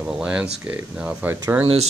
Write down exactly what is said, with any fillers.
of a landscape. Now if I turn this